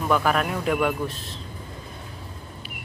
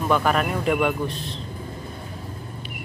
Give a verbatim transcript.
pembakarannya udah bagus.